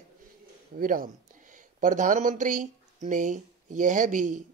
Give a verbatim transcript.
विराम। प्रधानमंत्री ने यह भी